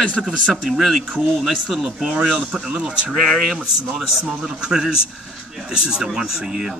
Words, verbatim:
I was looking for something really cool, nice little arboreal to put in a little terrarium with some other small little critters. This is the one for you.